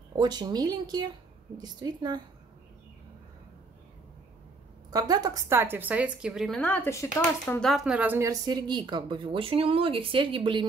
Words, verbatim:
Очень миленькие, действительно. Когда-то, кстати, в советские времена это считалось стандартный размер серьги, как бы. Очень у многих серьги были